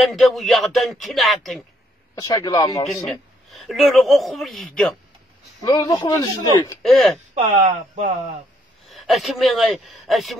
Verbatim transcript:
ندو يغدن تنعكن شحال عمر لولغوخ من جدة لولغوخ من جديك ايه با با اسمي اسمي